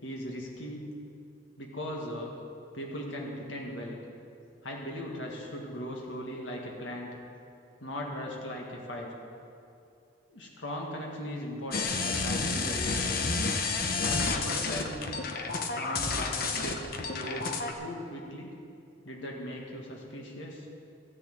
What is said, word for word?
is risky because uh, people can pretend well. I believe trust should grow slowly like a plant, not rushed like a fire. Strong connection is important as life in the relationship. Can't grow too quickly. Did that make you suspicious?